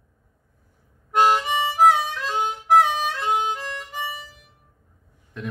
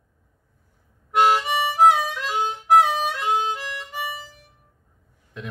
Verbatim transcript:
(no speech)